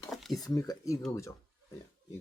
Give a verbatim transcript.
있습니까? 이거죠.